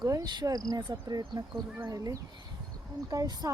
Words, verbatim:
गण शोधण्याचा प्रयत्न करू राहिले पण काही सा